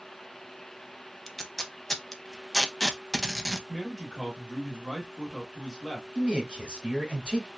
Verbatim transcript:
Mary G. called and drew his right foot up to his left. Give me a kiss, dear, and take